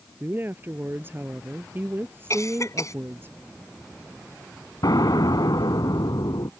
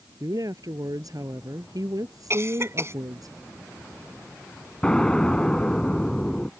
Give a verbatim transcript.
Soon afterwards, however, he went singing upwards.